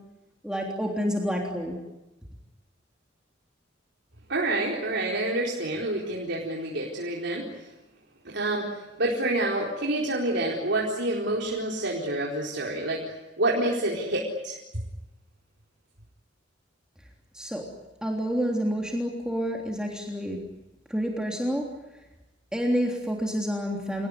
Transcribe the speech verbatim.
like opens a black hole. All right, all right, I understand. We can definitely get to it then. Um, but for now, can you tell me then, what's the emotional center of the story? Like, what makes it hit? So, Alola's emotional core is actually pretty personal and it focuses on family